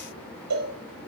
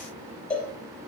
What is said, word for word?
(no speech)